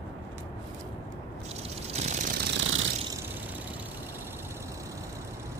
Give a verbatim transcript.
(no speech)